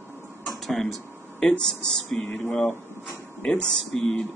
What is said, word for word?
times its speed. Well, its speed